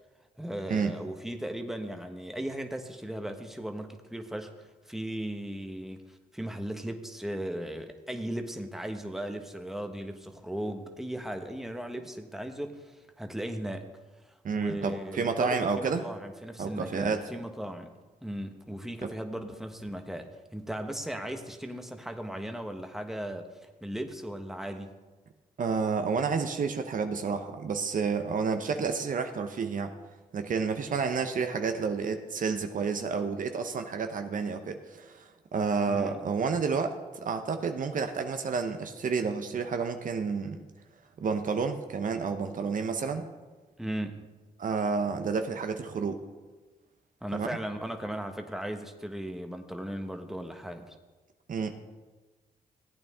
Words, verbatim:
آه، امم. وفي تقريبا يعني اي حاجه انت عايز تشتريها بقى، في سوبر ماركت كبير فشخ، في في محلات لبس، آه، اي لبس انت عايزه بقى، لبس رياضي، لبس خروج، اي حاجه، اي نوع لبس انت عايزه هتلاقيه هناك. امم. طب في مطاعم وبرضه او في كده؟ مطاعم في نفس او المكان، في كافيهات؟ مطاعم. مم. وفي كافيهات برضه في نفس المكان. انت بس عايز تشتري مثلا حاجه معينه ولا حاجه من اللبس ولا عادي؟ آه، هو انا عايز اشتري شويه حاجات بصراحه، بس آه، انا بشكل اساسي رايح ترفيه يعني. لكن مفيش مانع ان انا اشتري حاجات لو لقيت سيلز كويسه او لقيت اصلا حاجات عجباني او كده. آه، هو انا دلوقت اعتقد ممكن احتاج مثلا اشتري، لو هشتري حاجه ممكن بنطلون كمان او بنطلونين مثلا. امم. آه، ده ده في حاجات الخروج. انا تمام. فعلا انا كمان على فكره عايز اشتري بنطلونين برضو ولا حاجه. مم.